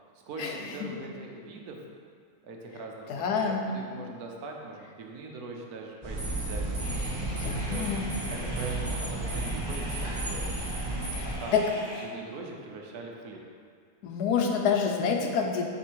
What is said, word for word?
Сколько уже вот этих видов, этих разных смотря Да. откуда их можно достать, может пивные дрожжи даже пойти взять. Это поэтому потому что они не портятся быстро. А Так там пшенные дрожжи превращали в хлеб. можно даже, знаете, как де